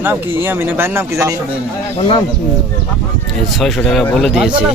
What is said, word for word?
নাম কি? ইয়ামিনের ভাইয়ের নাম কি জানি? ছয়শো টাকা বলে দিয়েছি।